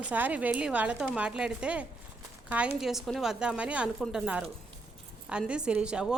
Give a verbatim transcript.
ఒకసారి వెళ్ళి వాళ్ళతో మాట్లాడితే ఖాయం చేసుకుని వద్దామని అనుకుంటున్నారు అంది శిరీష. ఓ